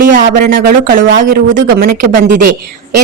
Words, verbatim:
ಆಭರಣಗಳು ಕಳುವಾಗಿರುವುದು ಗಮನಕ್ಕೆ ಬಂದಿದೆ.